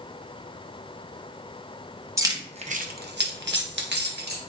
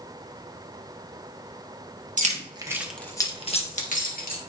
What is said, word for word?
(no speech)